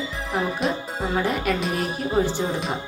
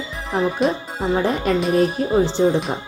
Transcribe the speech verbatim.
നമുക്ക് നമ്മുടെ എണ്ണയിലേക്ക് ഒഴിച്ചു കൊടുക്കാം.